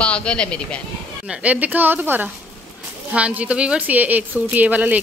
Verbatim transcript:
पागल है मेरी बहन। दिखाओ दोबारा। हाँ जी तो व्यूअर्स ये एक सूट ये वाला लेके